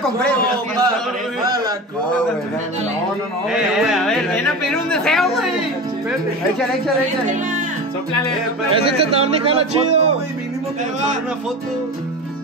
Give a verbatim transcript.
Compré, no, no, no. Eh, a ver, ven a pedir un deseo, güey. Échale, échale, échale. Soplale. Ese tentador me jala chido. Vinimos a tomar una foto.